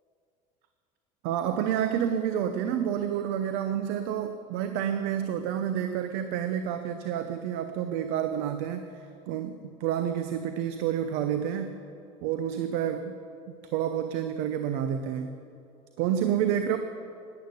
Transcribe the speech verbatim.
हाँ, अपने यहाँ की जो मूवीज होती है ना बॉलीवुड वगैरह, उनसे तो भाई टाइम वेस्ट होता है उन्हें देख करके। पहले काफ़ी अच्छी आती थी, अब तो बेकार बनाते हैं। को- पुरानी घिसी पिटी स्टोरी उठा लेते हैं और उसी पे थोड़ा बहुत चेंज करके बना देते हैं। कौन सी मूवी देख रहे हो?